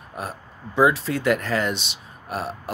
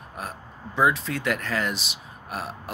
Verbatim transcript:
uh, bird feed that has uh,